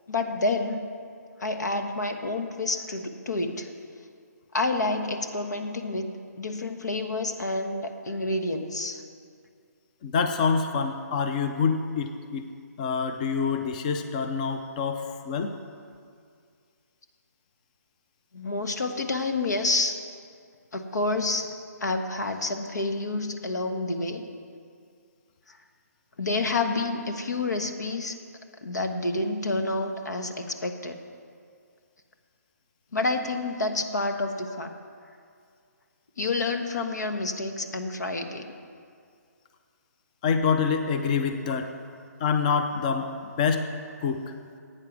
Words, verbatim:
But then I add my own twist to, to it. I like experimenting with different flavors and ingredients. That sounds fun. Are you good at it? Uh, do your dishes turn out of well? Most of the time, yes. Of course, I've had some failures along the way. There have been a few recipes that didn't turn out as expected, but I think that's part of the fun. You learn from your mistakes and try again. I totally agree with that. I'm not the best cook,